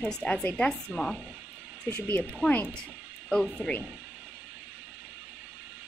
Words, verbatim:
just as a decimal, so it should be a zero point zero three.